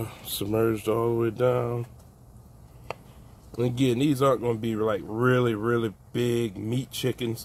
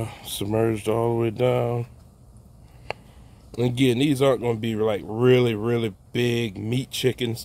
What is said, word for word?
Submerged all the way down. And again, these aren't going to be like really, really big meat chickens.